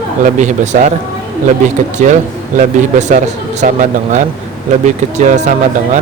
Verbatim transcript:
lebih besar, lebih kecil, lebih besar sama dengan, lebih kecil sama dengan,